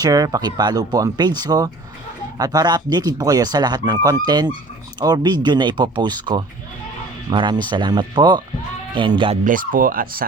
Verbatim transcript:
share, paki-follow po ang page ko at para updated po kayo sa lahat ng content or video na ipopost ko. Maraming salamat po and God bless po at sa